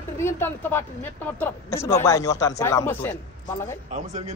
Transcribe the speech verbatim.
di ngeen tànn Tapha Tine métti na ma trop. est-ce que doo bàyyi ñu waxtaan si làmb tuuti.